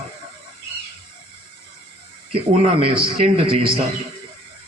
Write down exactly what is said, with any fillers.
ਕਿ ਉਹਨਾਂ ਨੇ ਸਕਿੰਡ ਅਜੀਜ਼ ਦਾ